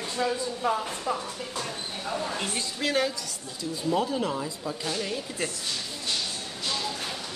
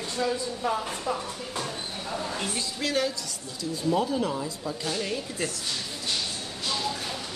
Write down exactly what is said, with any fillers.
Rosenbach bar. It used to be an Otis, and it was modernised by Kona Ecodist.